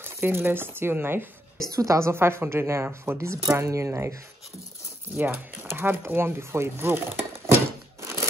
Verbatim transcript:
stainless steel knife. It's two thousand five hundred naira for this brand new knife. Yeah, I had one before, it broke.